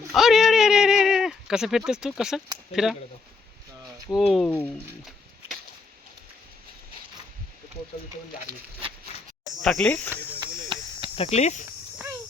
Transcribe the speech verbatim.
अरे अरे अरे अरे अरे कसं फिरतेस तू कसं फिरा ओ तकलीफ तकलीफ